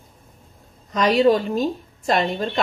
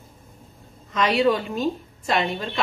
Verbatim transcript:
हाही रोल मी चाळणीवर